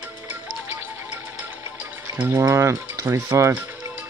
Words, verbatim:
Come on, twenty-five.